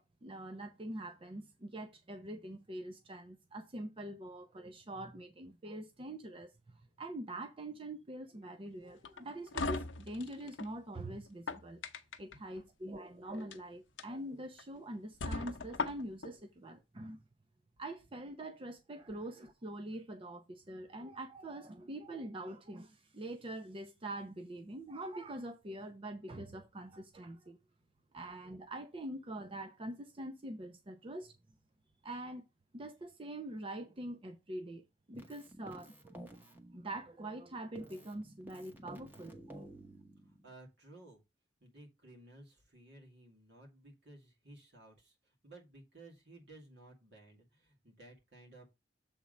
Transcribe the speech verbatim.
No, nothing happens, yet everything feels tense. A simple walk or a short meeting feels dangerous, and that tension feels very real. That is because danger is not always visible, it hides behind normal life, and the show understands this and uses it well. I felt that respect grows slowly for the officer, and at first people doubt him. Later they start believing, not because of fear but because of consistency. And I think uh, that consistency builds the trust and does the same right thing every day because uh, that quiet habit becomes very powerful. Uh, true. The criminals fear him not because he shouts, but because he does not bend. That kind of